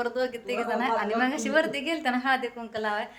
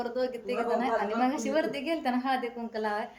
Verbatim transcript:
दोघे तिघे जण आणि मग अशी वरती गेलते ना हळदी कुंकू लावाय